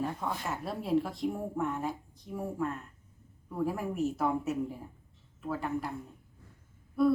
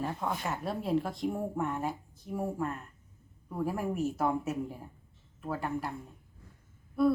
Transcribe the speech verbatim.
นะพออากาศเริ่มเย็นก็ขี้มูกมาแล้วขี้มูกมาดูนี่มันหวีตอมเต็มเลยนะตัวดำๆเนี่ย